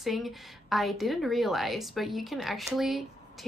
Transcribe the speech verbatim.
Thing I didn't realize, but you can actually